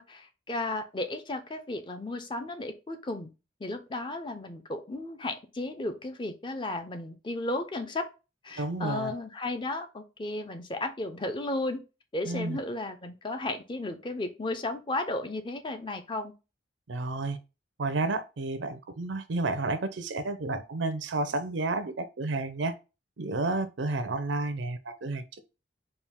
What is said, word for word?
Ca để cho cái việc là mua sắm nó để cuối cùng, thì lúc đó là mình cũng hạn chế được cái việc á là mình tiêu lố cái ngân sách. Đúng rồi. Ờ, hay đó, ô kê, mình sẽ áp dụng thử luôn, để xem Ừm. thử là mình có hạn chế được cái việc mua sắm quá độ như thế này này không. Rồi, ngoài ra đó thì bạn cũng nói như bạn hồi nãy có chia sẻ đó, thì bạn cũng nên so sánh giá giữa các cửa hàng nha, giữa cửa hàng online nè và cửa hàng trực